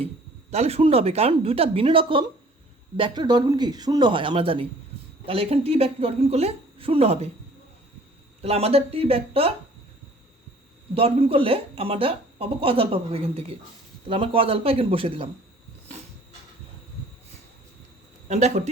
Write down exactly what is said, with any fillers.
তাহলে শূন্য হবে, কারণ দুইটা ভিন্ন রকম ভেক্টর ডট গুণ কি শূন্য হয় আমরা জানি। তাহলে এখানে টি ভেক্টর ডট গুণ করলে শূন্য হবে। তাহলে আমাদের টি ভেক্টর ডট গুণ করলে আমরা পাবো কজ আলফা পাবো এখান থেকে। তাহলে আমরা কজ আলফা এখানে বসে দিলাম। দেখো